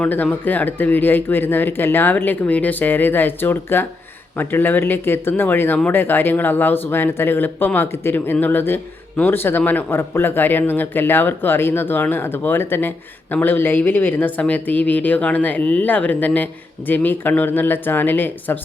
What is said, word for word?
അതുകൊണ്ട് നമുക്ക് അടുത്ത വീഡിയോയ്ക്ക് വരുന്നവർക്ക് എല്ലാവരിലേക്കും വീഡിയോ ഷെയർ ചെയ്ത് അയച്ചു കൊടുക്കുക. മറ്റുള്ളവരിലേക്ക് എത്തുന്ന വഴി നമ്മുടെ കാര്യങ്ങൾ അള്ളാഹു സുബ്ഹാനഹു തആല എളുപ്പമാക്കി തരും എന്നുള്ളത് നൂറ് ശതമാനം ഉറപ്പുള്ള കാര്യമാണ്. നിങ്ങൾക്ക് എല്ലാവർക്കും അറിയുന്നതുമാണ്. അതുപോലെ തന്നെ നമ്മൾ ലൈവിൽ വരുന്ന സമയത്ത് ഈ വീഡിയോ കാണുന്ന എല്ലാവരും തന്നെ ജമീ കണ്ണൂർ എന്നുള്ള ചാനൽ സബ്സ്ക്രൈബ്